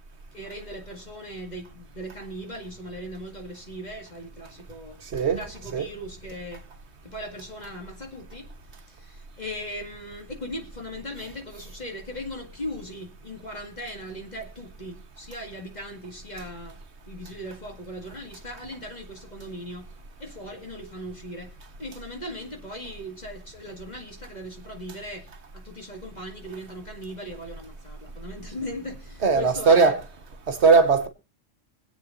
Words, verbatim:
che rende le persone dei, delle cannibali, insomma le rende molto aggressive, sai, il classico, sì, il classico sì. virus che, che poi la persona ammazza tutti. E, e quindi fondamentalmente cosa succede? Che vengono chiusi in quarantena all'interno, tutti, sia gli abitanti sia i vigili del fuoco con la giornalista, all'interno di questo condominio e fuori, e non li fanno uscire. Quindi fondamentalmente poi c'è, c'è la giornalista che deve sopravvivere a tutti i suoi compagni che diventano cannibali e vogliono ammazzarla, fondamentalmente. Eh, la storia, è... la storia è abbastanza